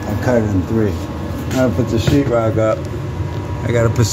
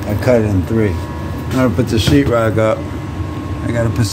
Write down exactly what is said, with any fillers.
I cut it in three. I'm gonna put the sheetrock up. I gotta put